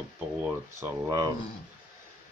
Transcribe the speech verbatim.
Bullets, I love mm.